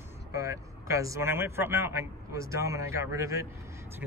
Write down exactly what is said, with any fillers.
but because when I went front mount, I was dumb and I got rid of it.